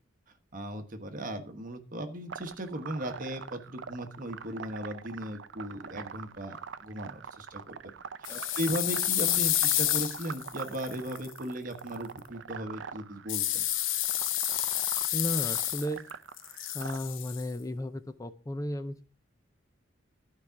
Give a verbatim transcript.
আ হতে পারে। আর মূলত আপনি চেষ্টা করবেন রাতে কতটুকু ঘুমাচ্ছেন ওই পরিমাণে আবার দিনে একটু এক ঘন্টা ঘুমানোর চেষ্টা করবেন। আ এভাবে কি আপনি চেষ্টা করেছিলেন? কি আবার এভাবে করলে কি আপনার উপকৃত হবে একটু যদি বলতেন? না আসলে আ মানে এভাবে তো কখনোই আমি